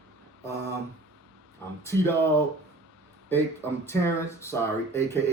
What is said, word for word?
Um, I'm T-Dog. I'm Terrence, sorry, a k a